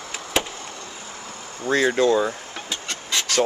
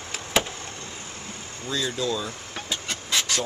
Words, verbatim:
rear door.